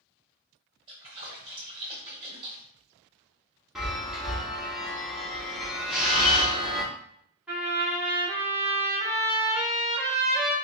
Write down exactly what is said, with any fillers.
(no speech)